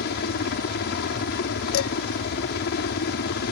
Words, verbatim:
(no speech)